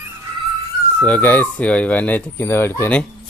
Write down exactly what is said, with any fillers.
So guys ఇవన్నీ అయితే కింద పడిపోయినాయి.